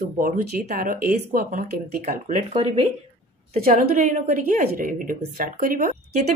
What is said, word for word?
तो बढ़ुची तार एज को आपण केमती कैलकुलेट करेंगे। तो चलतु डेरी न करिके आज वीडियो को स्टार्ट करबा।